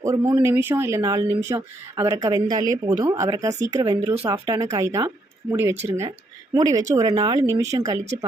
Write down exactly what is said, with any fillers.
ஒரு மூணு நிமிஷம் இல்லை நாலு நிமிஷம் அவரைக்காய் வெந்தாலே போதும். அவரைக்காய் சீக்கிரம் வெந்துடும், சாஃப்டான காய் தான். மூடி வச்சுருங்க. மூடி வச்சு ஒரு நாலு நிமிஷம் கழித்து